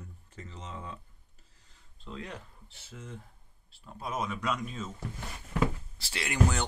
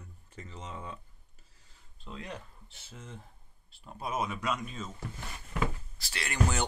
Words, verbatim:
things like that. So yeah, it's uh, it's not bad. Oh, and a brand new steering wheel.